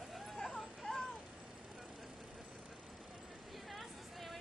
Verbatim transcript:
Help! Help!